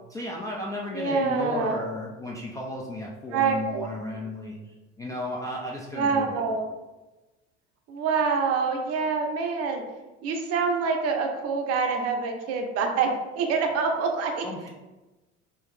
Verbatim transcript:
So, yeah, I'm not I'm never gonna ignore Yeah. her when she calls me at four in the Right. morning randomly, you know, I I just couldn't do it. Wow. Wow, yeah, man, you sound like a a cool guy to have a kid by, you know, like